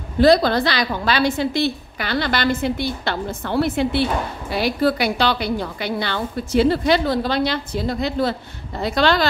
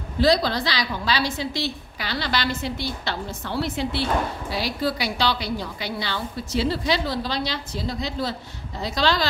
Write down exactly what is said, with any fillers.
Lưỡi của nó dài khoảng ba mươi xăng-ti-mét, cán là ba mươi xăng-ti-mét, tổng là sáu mươi xăng-ti-mét. Đấy, cưa cành to cành nhỏ cành nào cứ chiến được hết luôn các bác nhá, chiến được hết luôn. Đấy các bác